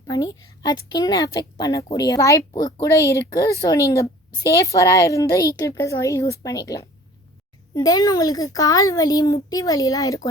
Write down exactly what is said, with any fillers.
பண்ணி அது skin affect பண்ணக்கூடிய வாய்ப்பு கூட இருக்குது. ஸோ நீங்கள் சேஃபராக இருந்து ஈக்லிப்டஸ் ஆயில் யூஸ் பண்ணிக்கலாம். தென் உங்களுக்கு கால் வலி முட்டி வலிலாம் இருக்கும்.